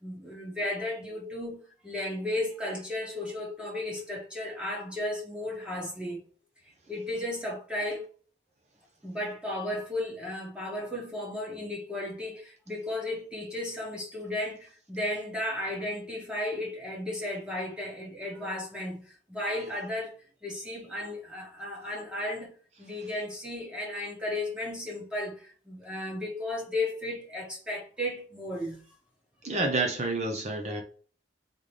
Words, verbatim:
whether due to language, culture, socioeconomic structure, are judged more harshly. It is a subtle but powerful uh, powerful form of inequality because it teaches some student then the identify it at disadvantage advancement while other receive un, uh, uh, unearned legacy and encouragement simple uh, because they fit expected mold. Yeah, that's very well said.